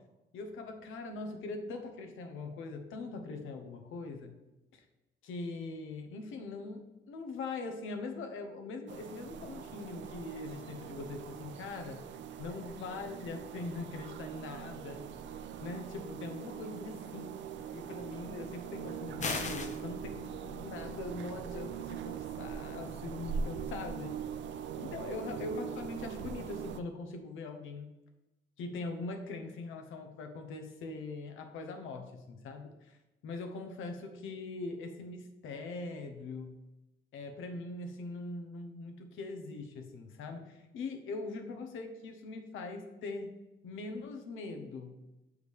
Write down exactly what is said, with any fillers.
E eu ficava, cara, nossa, eu queria tanto acreditar em alguma coisa, tanto acreditar em alguma coisa, que, enfim, não, não vai, assim, a mesma, é o mesmo, esse mesmo pontinho que existe dentro de você, tipo assim, cara, não vale a pena acreditar em nada, né? Tipo, tem alguma coisa assim, e pra mim, eu sempre tenho coisa de coisa, não tem nada, não adianta se forçar, assim, sabe? Então, eu, eu particularmente acho bonito, assim, quando eu consigo ver alguém que tem alguma crença em relação ao que vai acontecer após a morte, assim, sabe? Mas eu confesso que esse mistério, é, pra mim, assim, não, não muito que existe, assim, sabe? E eu juro pra você que isso me faz ter menos medo